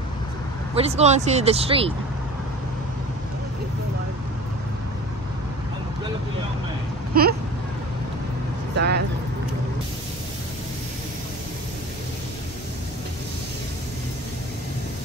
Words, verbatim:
We're just going to the street. Hmm? Sorry.